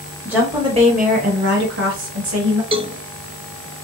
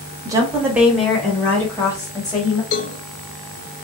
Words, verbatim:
Jump on the bay mare and ride across and say him a thing.